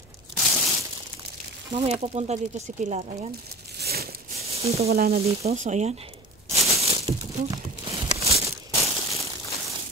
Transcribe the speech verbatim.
Mamaya pupunta dito si Pilar. Ayan. Dito wala na dito. So, ayan. Oh.